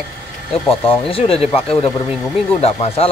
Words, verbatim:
Eh, potong. Ini sih udah dipakai udah berminggu-minggu, enggak masalah.